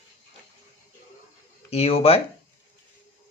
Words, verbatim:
you by